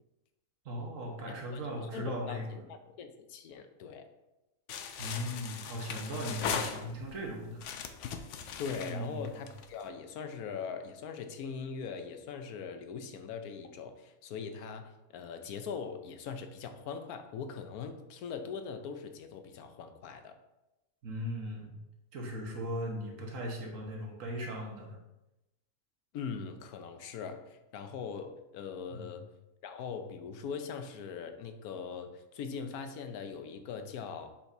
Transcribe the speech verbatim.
哦哦，摆车转，我知道那个。卖电子琴，对。嗯，好想知道你喜欢听这种的。对，然后它啊也算是也算是轻音乐，也算是流行的这一种，所以它呃节奏也算是比较欢快。我可能听得多的都是节奏比较欢快的。嗯，就是说你不太喜欢那种悲伤的。嗯，可能是。然后呃，嗯然后比如说像是那个最近发现的有一个叫